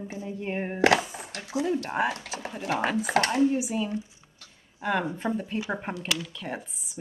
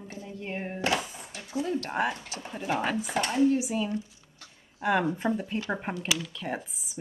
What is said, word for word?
I'm going to use a glue dot to put it on. So I'm using um, from the Paper Pumpkin kits.